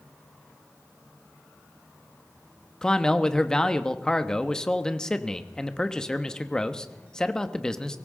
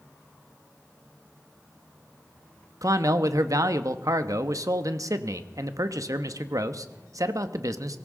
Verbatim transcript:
Clonmel, with her valuable cargo, was sold in Sydney, and the purchaser, Mister Gross, set about the business